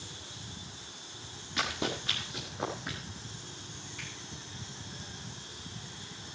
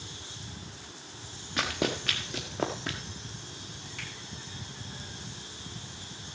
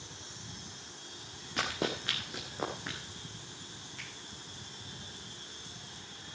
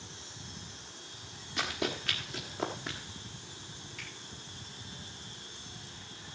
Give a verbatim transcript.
(no speech)